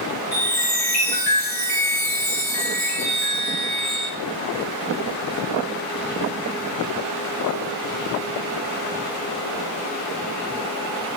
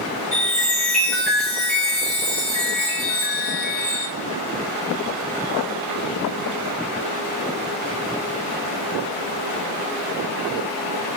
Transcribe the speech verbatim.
(no speech)